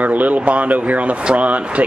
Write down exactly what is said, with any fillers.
A little Bondo here on the front, take